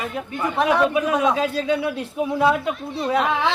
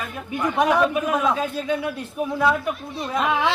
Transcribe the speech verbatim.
બીજું ફરવા બીજું લગાડજે નો ડિસ્કો મુનાવે તો કૂદું.